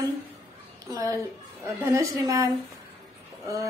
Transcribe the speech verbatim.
Dhanashree ma'am,